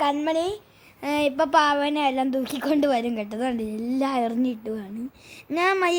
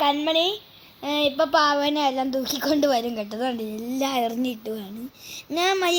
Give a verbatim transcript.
കൺമണി ഇപ്പം പാവനെ എല്ലാം തൂക്കിക്കൊണ്ട് വരും കേട്ടതുകൊണ്ട് എല്ലാം എറിഞ്ഞിട്ടുമാണ്. ഞാൻ